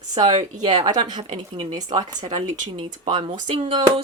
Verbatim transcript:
So yeah, I don't have anything in this. Like I said, I literally need to buy more singles.